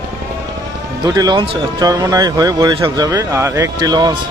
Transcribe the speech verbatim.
দুটি লঞ্চ চরমোনাই হয়ে বরিশাল যাবে আর একটি লঞ্চ